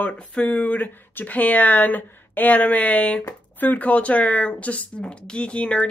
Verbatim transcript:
food, Japan, anime, food culture, just geeky, nerdy